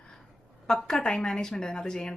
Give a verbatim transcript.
പക്ക time management അതിനകത്ത് ചെയ്യേണ്ടത്.